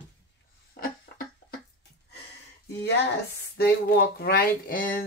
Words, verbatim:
Yes, they walk right in